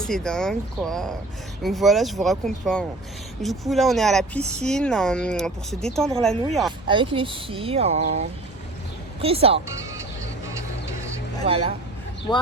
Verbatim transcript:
C'est dingue, quoi. Donc voilà, je vous raconte pas. Hein. Du coup, là, on est à la piscine hein, pour se détendre la nouille hein, avec les filles. Hein. Pris ça. Voilà.